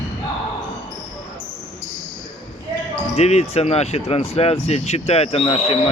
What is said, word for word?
Дивіться наші трансляції, читайте наші